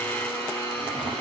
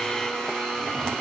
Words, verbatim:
(no speech)